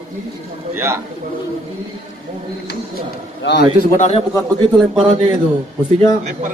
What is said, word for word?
Ya. Nah, itu sebenarnya bukan begitu lemparannya itu. Mestinya